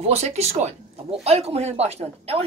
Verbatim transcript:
Você que escolhe, tá bom? Olha como rende bastante. É uma